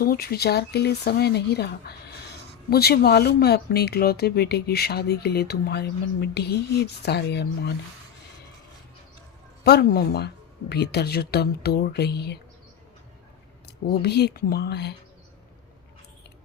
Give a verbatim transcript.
सोच विचार के लिए समय नहीं रहा। मुझे मालूम है अपने इकलौते बेटे की शादी के लिए तुम्हारे मन में ढेर सारे अरमान हैं, पर मम्मा भीतर जो दम तोड़ रही है वो भी एक माँ है।